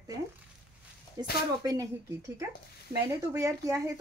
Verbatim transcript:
हैं। इस बार ओपन नहीं की, ठीक है। मैंने तो वेयर किया है